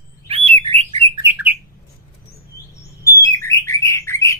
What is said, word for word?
(no speech)